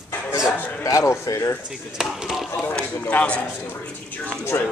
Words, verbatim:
There's a battle fader. I don't even know. Thousand.